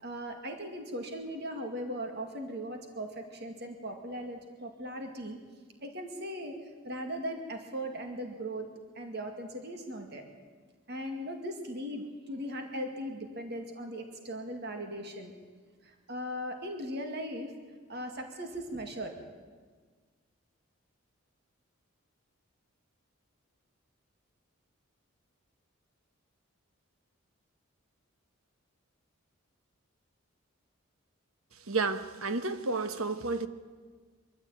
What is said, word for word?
Uh, I think in social media, however, often rewards perfections and popularity, popularity. I can say rather than effort and the growth and the authenticity is not there. And you know, this lead to the unhealthy dependence on the external validation. Uh, in real life, uh, success is measured. Yeah, another point, strong point